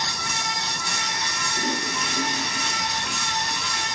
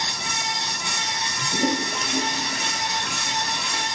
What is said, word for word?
(no speech)